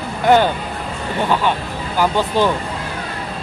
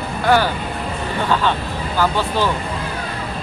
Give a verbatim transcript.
Mampus tuh.